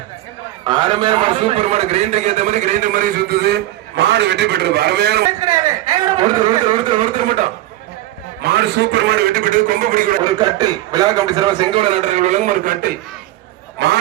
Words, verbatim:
அருமையான மாடு சூப்பர் மாடு கிரைண்டருக்கு ஏத்த மாதிரி கிரைண்டர் மாதிரி சுத்துது மாடு வெற்றி பெற்றது அருமையான ஒருத்தர் ஒருத்தர் ஒருத்தர் ஒருத்தர் மட்டும் மாடு சூப்பர் மாடு வெற்றி பெற்றது கொம்ப பிடிக்கூட ஒரு கட்டில் விழா கமிட்டி சார்பாக செங்கோட நாட்டர்கள் ஒரு கட்டில்